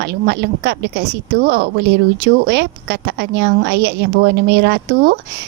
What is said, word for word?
maklumat lengkap dekat situ. Awak boleh rujuk eh perkataan yang ayat yang berwarna merah tu.